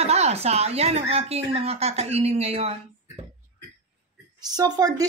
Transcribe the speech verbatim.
Basa, yan ang aking mga kakainin ngayon. So for this